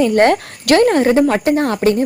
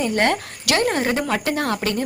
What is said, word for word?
இல்ல ஜெயில வர்றது மட்டும்தான் அப்படின்னு